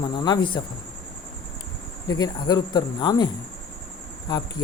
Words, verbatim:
मनाना भी सफल। लेकिन अगर उत्तर ना में है, आपकी